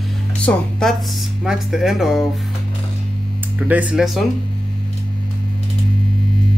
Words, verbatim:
So that marks the end of today's lesson.